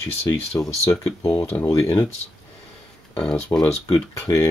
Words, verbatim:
You see still the circuit board and all the innards, as well as good clear